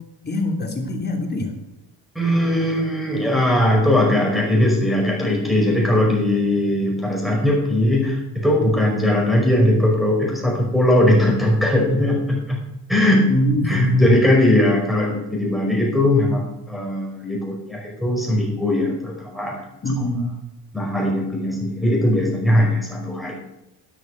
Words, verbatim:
Iya nggak sih Bli? Ya gitu ya. Hmm, ya itu agak-agak ini sih, agak tricky. Jadi kalau di pada saat nyepi itu bukan jalan lagi yang ditutup, itu satu pulau ditutup kayaknya. Hmm. Jadi kan iya, kalau di di Bali itu memang eh, liburnya itu seminggu ya, terutama anak sekolah. Mm-mm. Nah hari nyepinya sendiri itu biasanya hanya satu hari.